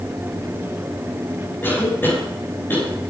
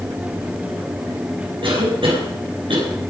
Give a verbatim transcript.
(no speech)